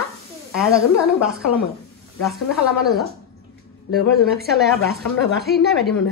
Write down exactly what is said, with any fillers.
आया जागोन ना नों ब्रास खालामो ब्रासखौनो खालामा नोङो लोगोफोरजोंनो फिसालाया ब्रास खालामनो होबा थैनाय बायदि मोनो